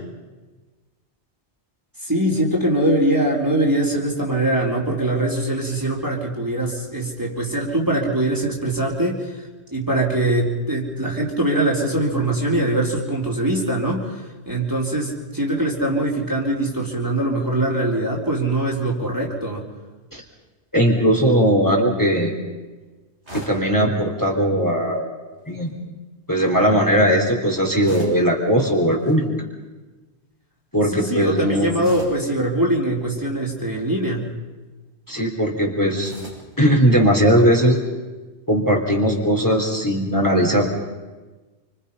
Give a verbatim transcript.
Sí, siento que no debería, no debería ser de esta manera, ¿no? Porque las redes sociales se hicieron para que pudieras, este, pues ser tú, para que pudieras expresarte y para que te- la gente tuviera el acceso a la información y a diversos puntos de vista, ¿no? Entonces, siento que le están modificando y distorsionando a lo mejor la realidad, pues no es lo correcto. E incluso algo que, que también ha aportado a, eh, pues de mala manera a esto, pues ha sido el acoso o el bullying, porque Sí, sí, o pues también no, llamado, pues, ciberbullying en cuestión, este, en línea. sí, porque pues demasiadas veces compartimos cosas sin analizar